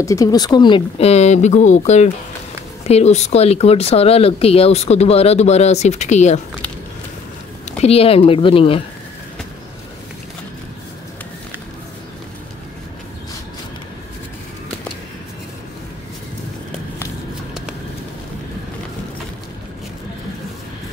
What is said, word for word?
थी फिर उसको हमने भिगो कर फिर उसका लिक्विड सारा अलग किया, उसको दोबारा दोबारा सिफ्ट किया, फिर ये हैंडमेड बनी है।